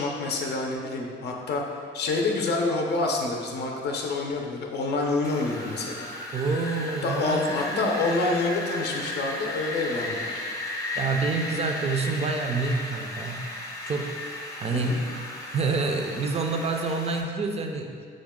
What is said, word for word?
mesela ne bileyim. Hatta şey de güzel bir hobi aslında, bizim arkadaşlar oynuyordu böyle, online oyun oynuyordu mesela. Hatta, hatta online oyuna tanışmışlardı, öyle yani. Ya benim kız arkadaşım bayağı iyi kanka. Çok hani biz onunla bazen online gidiyoruz hani